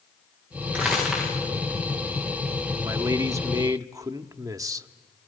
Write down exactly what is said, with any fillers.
My lady's maid couldn't miss.